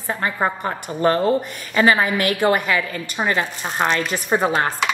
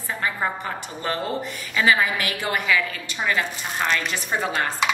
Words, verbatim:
set my crock pot to low, and then I may go ahead and turn it up to high just for the last